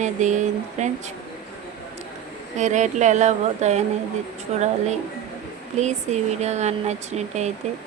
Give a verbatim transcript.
అనేది ఫ్రెండ్స్ ఈ రేట్లు ఎలా పోతాయి అనేది చూడాలి. ప్లీజ్ ఈ వీడియో కానీ నచ్చినట్టయితే